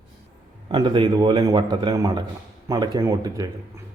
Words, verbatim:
എന്നിട്ട് ഇതുപോലെ അങ്ങ് വട്ടത്തിലങ്ങ് മടക്കണം, മടക്കി അങ്ങ് ഒട്ടിച്ച് വയ്ക്കണം.